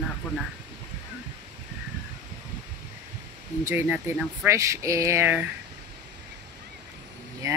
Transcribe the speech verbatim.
Ako na. Enjoy natin ang fresh air.